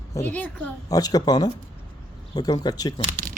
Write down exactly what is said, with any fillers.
Hadi. Aç kapağını. Bakalım kaçacak mı?